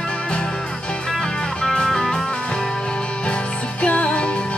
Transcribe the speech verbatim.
(no speech)